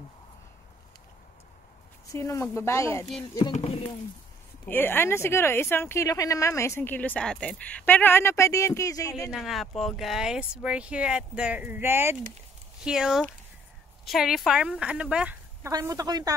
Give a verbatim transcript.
Sino magbabayad? Ilang kilo, ilang kilo yung... I, ano siguro, isang kilo kay na mama, isang kilo sa atin. Pero ano, pwede yan kay Jayden na nga po, guys. We're here at the Red Hill Cherry Farm. Ano ba? Nakalimutan ko yung tawag.